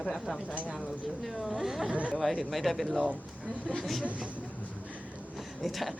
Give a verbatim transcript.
ทำใช้งานเราเยอะไว้เห็นไม่ได้เป็นรองนี่ถ้า